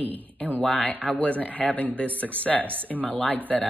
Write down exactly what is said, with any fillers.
and why I wasn't having this success in my life that